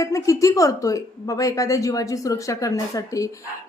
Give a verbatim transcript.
प्रयत्न किती करतोय बाबा एखाद्या जीवाची सुरक्षा करण्यासाठी,